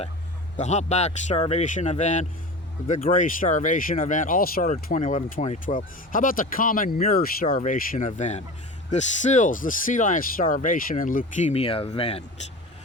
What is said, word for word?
The humpback starvation event, the gray starvation event, all started twenty eleven, twenty twelve. How about the common murre starvation event? The sills, the sea lion starvation and leukemia event.